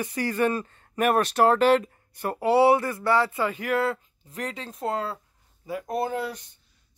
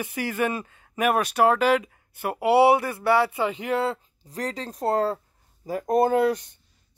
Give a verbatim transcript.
season never started. So all these bats are here waiting for their owners.